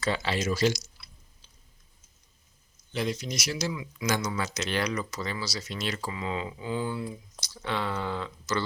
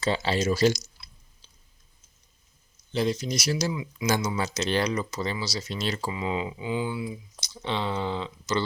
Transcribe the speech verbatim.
marca Aerogel. La definición de nanomaterial lo podemos definir como un uh, producto